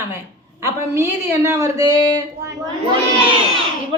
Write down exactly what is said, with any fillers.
மீதி என்ன வருது?